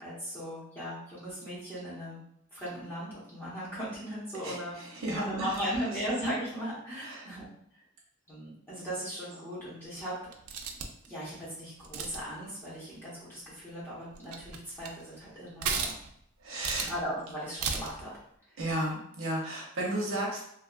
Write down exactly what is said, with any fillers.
als so, ja, junges Mädchen in 'nem fremden Land auf 'nem anderen Kontinent so oder Ja. ohne Mama in der Nähe, sage ich mal. Ähm, also, das ist schon gut und ich habe ja, ich habe jetzt nicht große Angst, weil ich 'n ganz gutes Gefühl habe, aber natürlich Zweifel sind halt immer da. Grade auch, weil ich's schon gemacht habe. Ja, ja. Wenn du sagst